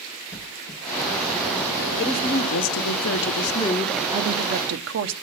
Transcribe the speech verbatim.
It is needless to refer to the smooth and uninterrupted course